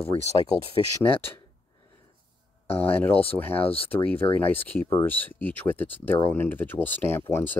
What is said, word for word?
recycled fishnet. Uh, and it also has three very nice keepers, each with its, their own individual stamp. One says